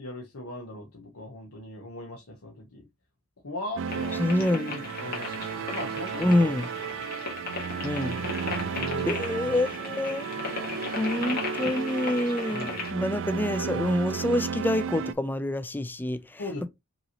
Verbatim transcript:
やる必要があるんだろうって僕は本当に思いましたね、その時。怖い。すごい。うん。うん。ええー、本当に。まあなんかね、さ、うん、お葬式代行とかもあるらしいし、そうです